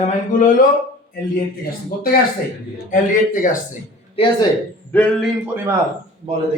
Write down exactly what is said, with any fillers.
মানগুলো হলো এলডিএর থেকে আসছে, কোথা থেকে আসছে? এলডিএর থেকে আসছে, ঠিক আছে। বের্লিন পরিমাপ বলে